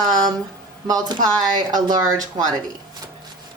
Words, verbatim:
um, multiply a large quantity.